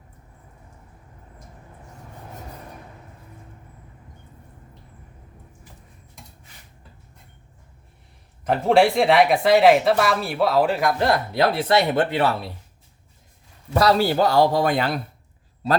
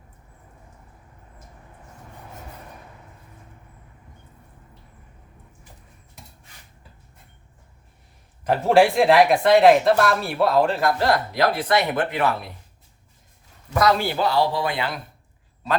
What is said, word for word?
คันผู้ใดเสียดายก็ใส่ได้แต่บ่าวมีบ่เอาเด้อครับเด้อเดี๋ยวสิใส่ให้เบิดพี่น้องนี่บ่าวมีบ่เอาเพราะว่าหยังมัน